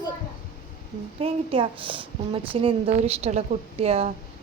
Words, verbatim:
വേഗം കിട്ടിയാ ഉമ്മച്ചിന് എന്തോ ഒരു ഇഷ്ടമുള്ള കുട്ടിയാ.